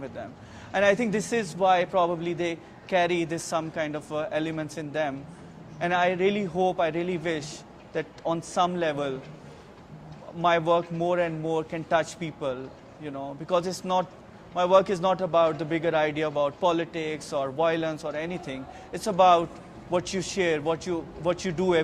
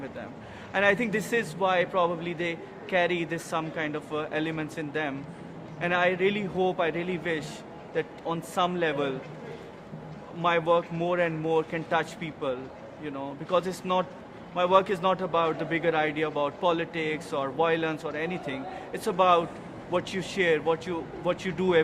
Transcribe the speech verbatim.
with them. And I think this is why probably they carry this some kind of uh, elements in them. And I really hope, I really wish that on some level, my work more and more can touch people, you know, because it's not, my work is not about the bigger idea about politics or violence or anything. It's about what you share, what you, what you do every